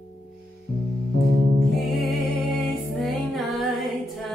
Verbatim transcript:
Please